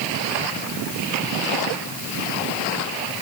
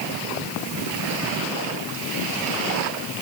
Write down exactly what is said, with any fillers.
(no speech)